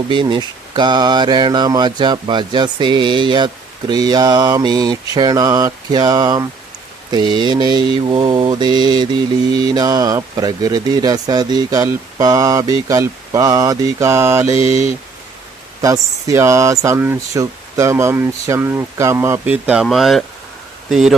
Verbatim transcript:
നിഷ്കാരണമജ ഭജസേയത്ക്രിയാമീക്ഷണാഖ്യാം തേനൈവോദേതി Leena പ്രകൃതിരസതി കൽപ്പാഭികൽപ്പാദികാലേ തസ്യാ സംശുപ്തമംശം കമപി തമ തിരോ